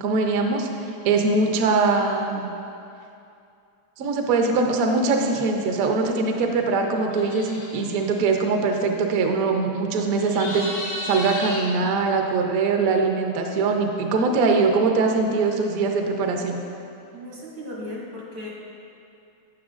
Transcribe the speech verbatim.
¿cómo diríamos? Es mucha, ¿cómo se puede decir? O sea, mucha exigencia, o sea, uno se tiene que preparar como tú dices y, y siento que es como perfecto que uno muchos meses antes salga a caminar, a correr, la alimentación. ¿Y, y cómo te ha ido? ¿Cómo te has sentido estos días de preparación? Me he sentido bien porque